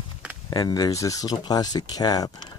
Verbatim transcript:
And there's this little plastic cap